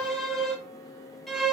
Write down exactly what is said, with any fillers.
(no speech)